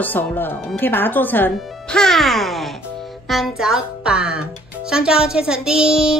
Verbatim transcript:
熟了，我们可以把它做成派。那你只要把香蕉切成丁，